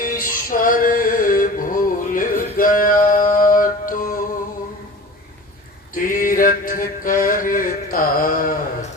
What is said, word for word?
ईश्वर भूल गया तो तीर्थ करता